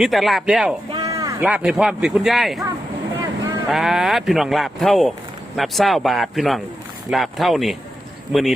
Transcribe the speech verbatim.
มีแต่ลาบแล้วลาบให้พร้อมติคุณยายอ่าพี่น้องลาบเท่านับเศร้าบาทพี่น้องลาบเท่านี่มือนี้